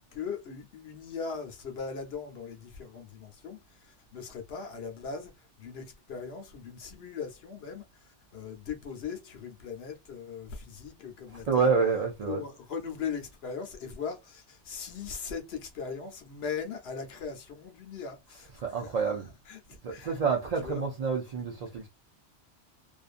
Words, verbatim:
qu'une I A se baladant dans les différentes dimensions ne serait pas à la base d'une expérience ou d'une simulation même euh, déposée sur une planète euh, physique comme la Terre, ouais, ouais, ouais, pour renouveler l'expérience et voir si cette expérience mène à la création d'une I A. C'est incroyable. Ça, ça c'est un très très bon scénario de film de science-fiction.